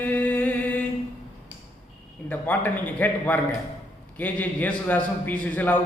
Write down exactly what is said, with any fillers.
இந்த பாட்டை நீங்கள் கேட்டு பாருங்கள். K J ஜேசுதாஸும் B சுசிலாவும்